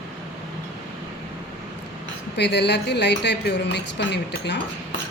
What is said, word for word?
இப்போ இது எல்லாத்தையும் லைட்டாக இப்படி ஒரு மிக்ஸ் பண்ணி விட்டுக்கலாம்.